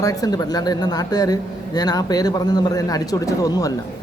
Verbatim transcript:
Accident പറ്റില്ലാണ്ട് എന്നെ നാട്ടുകാർ ഞാൻ ആ പേര് പറഞ്ഞെന്ന് പറഞ്ഞ് എന്നെ അടിച്ചൊടിച്ചത് ഒന്നുമല്ല.